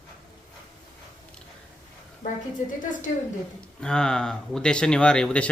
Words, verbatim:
बाकीचे तिथंच ठेवून देते. हा, उद्या शनिवार आहे. उद्या